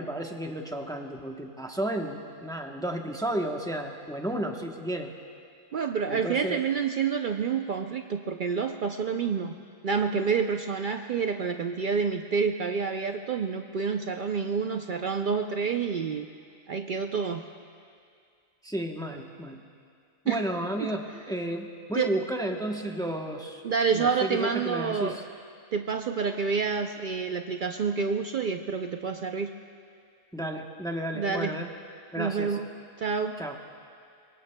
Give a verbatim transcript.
Me parece que es lo chocante, porque pasó en nada, dos episodios, o sea, o en uno, si se quiere. Bueno, pero al Entonces, final terminan siendo los mismos conflictos, porque en Lost pasó lo mismo. Nada más que en vez de personajes era con la cantidad de misterios que había abiertos y no pudieron cerrar ninguno, cerraron dos o tres y ahí quedó todo. Sí, mal, mal. Bueno, amigos, eh, voy a buscar entonces los... Dale, yo ahora te mando, te paso para que veas eh, la aplicación que uso y espero que te pueda servir. Dale, dale, dale. dale. Bueno, eh, gracias. Chao. Chao.